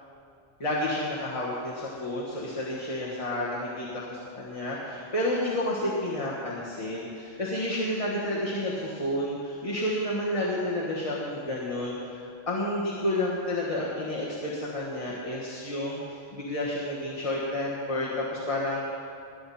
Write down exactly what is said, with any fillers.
lagi siyang nakahawak din sa phone. So, isa din siya 'yan sa nakikita ko sa kanya. Pero hindi ko kasi pinapansin. Kasi usually lagi talaga siya nagfo-phone. Usually naman lagi talaga siyang gano'n. Ang hindi ko lang talaga ine-expect sa kanya is yung bigla siyang naging short temper tapos parang